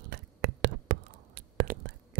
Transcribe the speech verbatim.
delectable, delectable,